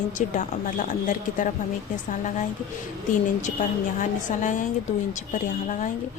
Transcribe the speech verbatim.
inch मतलब अंदर की तरफ हम एक निशान लगाएंगे, तीन इंच पर हम यहाँ निशान लगाएंगे, दो इंच पर यहाँ लगाएंगे